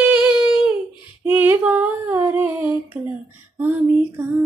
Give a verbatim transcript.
এবার একলা আমি